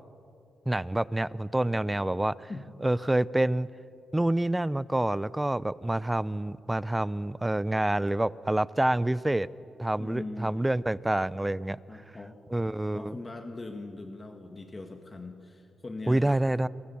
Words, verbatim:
หนังแบบเนี้ยคุณต้นแนวๆแบบว่าเออเคยเป็นนู่นนี่นั่นมาก่อนแล้วก็แบบมาทำมาทำเอองานหรือแบบรับจ้างพิเศษอืทำเรื่องทำเรื่องมต่างๆอะไรอย่างเงี้ยครับอ๋อเอออ๋อคุณบาสลืมลืมเล่าดีเทลสำคัญคนเนี้ยอุ้ยได้ได้ได้